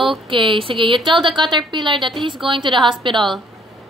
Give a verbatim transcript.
Okay, sige, you tell the caterpillar that he's going to the hospital.